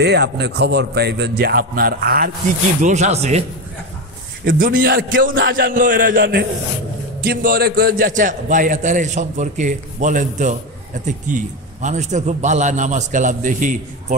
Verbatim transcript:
আপনি খবর পাইবেন যে আপনার আর কি কি দোষ আছে দুনিয়ার কেউ না জানলো এরা জানে। কিংবা ওরে যাচ্ছে ভাই এতার সম্পর্কে বলেন তো, এতে কি মানুষ তো খুব বালা নামাজ কালাম দেখি